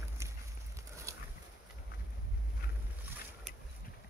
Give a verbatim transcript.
(no speech)